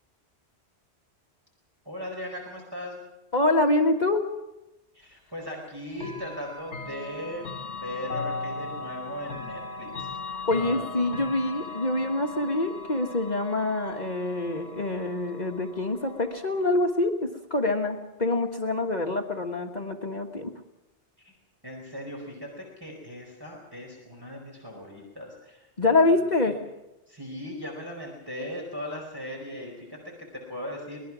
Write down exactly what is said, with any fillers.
Hola Adriana, ¿cómo estás? Hola, ¿bien y tú? Pues aquí tratando de ver a ver qué hay de nuevo en Netflix. Oye, sí, yo vi, yo vi una serie que se llama eh, eh, eh, The King's Affection, algo así. Esa es coreana. Tengo muchas ganas de verla, pero nada, no he tenido tiempo. En serio, fíjate que esa es una de mis favoritas. ¿Ya la Mm, viste? sí, ya me la aventé toda la serie y fíjate que te puedo decir